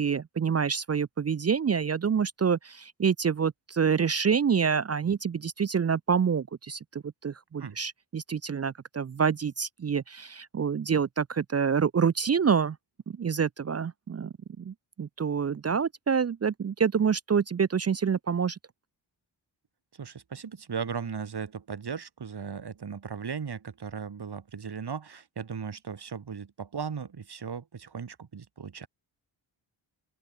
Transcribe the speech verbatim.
и понимаешь свое поведение, я думаю, что эти вот э, решения, они тебе действительно помогут, если ты вот их М, будешь действительно как-то вводить и о, делать так это ру- рутину из этого, э, то да, у тебя, э, я думаю, что тебе это очень сильно поможет. Слушай, спасибо тебе огромное за эту поддержку, за это направление, которое было определено. Я думаю, что все будет по плану и все потихонечку будет получаться.